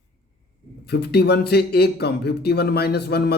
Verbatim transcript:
fifty one से एक कम, fifty one minus one